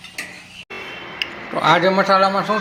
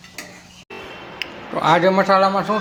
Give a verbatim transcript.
તો આ જે મસાલામાં શું